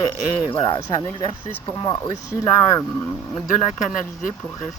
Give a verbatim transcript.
Et, et voilà, c'est un exercice pour moi aussi là, euh, de la canaliser pour rester